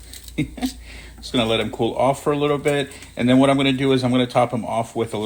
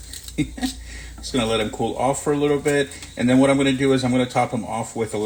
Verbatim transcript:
Just gonna let them cool off for a little bit. And then what I'm gonna do is I'm gonna top them off with a